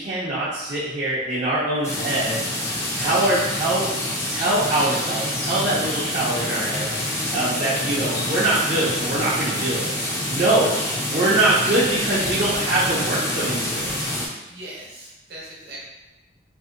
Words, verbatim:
cannot sit here in our own head, tell, our, tell, tell ourselves, tell that little child in our head um, that, you know, we're not good, so we're not going to do it. No, we're not good because we don't have the work put into it.